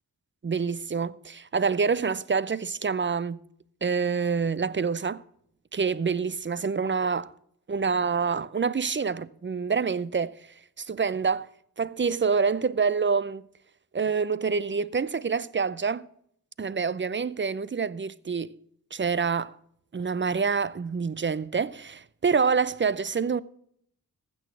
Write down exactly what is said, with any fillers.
Bellissimo. Ad Alghero c'è una spiaggia che si chiama eh, La Pelosa, che è bellissima, sembra una, una- una piscina pro- mh, veramente stupenda. Infatti è stato veramente bello mh, eh, nuotare lì e pensa che la spiaggia, vabbè, ovviamente è inutile a dirti, c'era una marea di gente, però la spiaggia, essendo